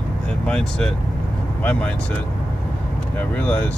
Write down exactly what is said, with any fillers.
and mindset, my mindset, I realized